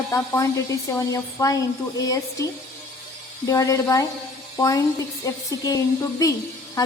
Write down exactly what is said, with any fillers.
आता point eighty seven F Y into A S T divided by point six F C K into बी. हा